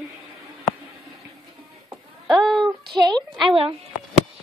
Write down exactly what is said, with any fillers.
Okay, I will.